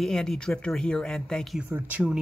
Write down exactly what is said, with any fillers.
Andy Drifter here, and thank you for tuning